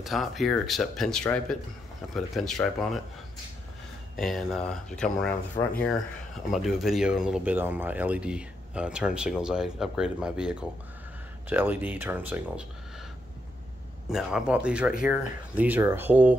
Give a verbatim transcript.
Top here, except pinstripe it. I put a pinstripe on it. And uh, as we come around to the front here, I'm gonna do a video in a little bit on my L E D uh, turn signals. I upgraded my vehicle to L E D turn signals. Now I bought these right here. These are a whole